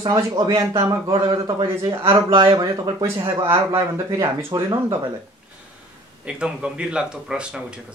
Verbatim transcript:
सामाजिक अभियन्तामा गर्दा गर्दा तपाईले चाहिँ आरोप लगायो भने तपाईले पैसा खाएको आरोप लगायो भने त फेरि हामी छोड्दिनौँ नि तपाईलाई। एकदम गम्भीर लाग्दो प्रश्न उठेको